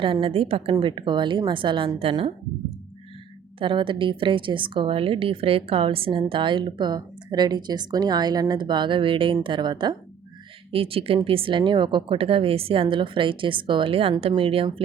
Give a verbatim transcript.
అన్నది పక్కన పెట్టుకోవాలి మసాలా అంతాను. తర్వాత డీప్ ఫ్రై చేసుకోవాలి. డీప్ ఫ్రైకి కావాల్సినంత ఆయిల్ రెడీ చేసుకొని ఆయిల్ అన్నది బాగా వేడైన తర్వాత ఈ చికెన్ పీసులన్నీ ఒక్కొక్కటిగా వేసి అందులో ఫ్రై చేసుకోవాలి. అంత మీడియం